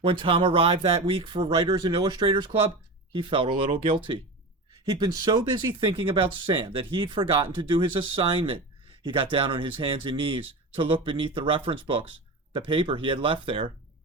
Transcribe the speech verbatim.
When Tom arrived that week for Writers and Illustrators Club, he felt a little guilty. He'd been so busy thinking about Sam that he'd forgotten to do his assignment. He got down on his hands and knees to look beneath the reference books, the paper he had left there.